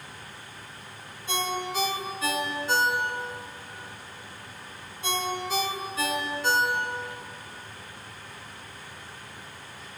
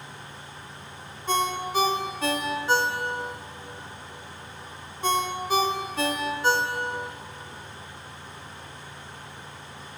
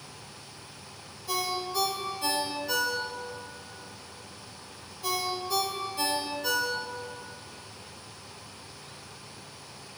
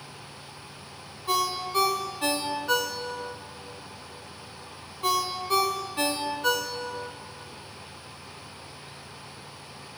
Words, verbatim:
(no speech)